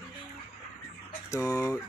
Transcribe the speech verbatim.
तो